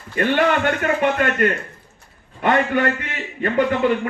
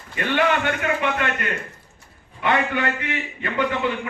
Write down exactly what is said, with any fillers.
எல்லா சரித்திரம் பார்த்தாச்சு. ஆயிரத்தி தொள்ளாயிரத்தி எண்பத்தி ஒன்பதுக்கு